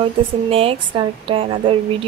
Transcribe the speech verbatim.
হইতেছে নেক্সট আরেকটা another video.